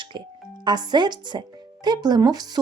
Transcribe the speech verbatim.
а серце тепле, мов